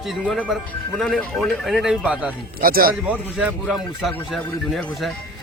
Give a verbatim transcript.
ਚੀਜ਼ ਦੂੰਗਾ ਨੇ, ਪਰ ਉਹਨਾਂ ਨੇ ਉਹਨੇ ਐਨੇ ਟਾਈਮ ਪਾਤਾ ਸੀ। ਅੱਜ ਬਹੁਤ ਖੁਸ਼ ਹੈ, ਪੂਰਾ ਮੂਸਾ ਖੁਸ਼ ਹੈ, ਪੂਰੀ ਦੁਨੀਆ ਖੁਸ਼ ਹੈ।